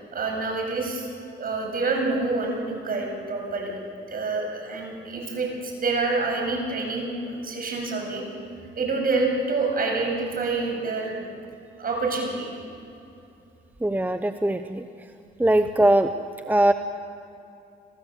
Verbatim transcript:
Uh, nowadays, uh, there are no one to guide properly, uh, and if it's there are any training sessions on it, it would help to identify their opportunity. Yeah, definitely. Like, uh, uh,